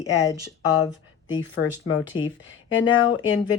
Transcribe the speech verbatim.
edge of the first motif. And now in video